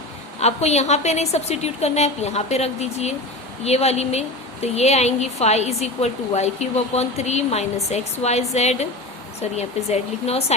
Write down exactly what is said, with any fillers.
आपको यहाँ पे नहीं सब्स्टिट्यूट करना है, आप यहाँ पे रख दीजिए ये वाली में, तो ये आएंगी five is equal to Y cube upon three minus x Y Z, sorry यहाँ पे जेड लिखना हो,